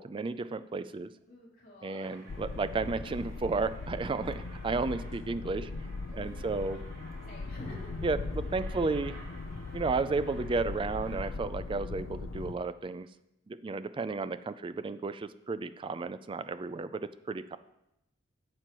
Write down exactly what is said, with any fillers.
to many different places. And like I mentioned before, I only I only speak English, and so yeah. But thankfully, you know, I was able to get around, and I felt like I was able to do a lot of things, you know, depending on the country. But English is pretty common. It's not everywhere, but it's pretty common.